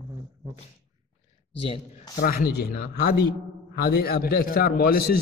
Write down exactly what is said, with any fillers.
اوكي زين راح نجي هنا. هذه هذه ابدا اختار بوليسز